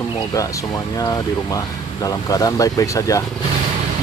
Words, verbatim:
Semoga semuanya di rumah dalam keadaan baik-baik saja.